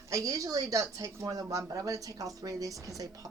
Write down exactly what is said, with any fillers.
I usually don't take more than one, but I'm going to take all three of these because they pop